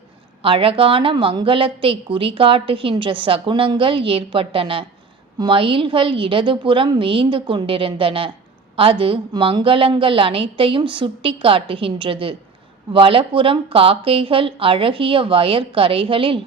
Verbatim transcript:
அழகான மங்களத்தை குறிகாட்டுகின்ற சகுனங்கள் ஏற்பட்டன. மயில்கள் இடதுபுறம் மேய்ந்து கொண்டிருந்தன. அது மங்களங்கள் அனைத்தையும் சுட்டி காட்டுகின்றது. வலப்புறம் காக்கைகள் அழகிய வயற்கரைகளில்